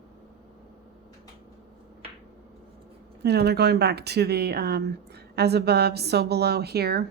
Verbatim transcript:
You know, they're going back to the um, as above, so below here.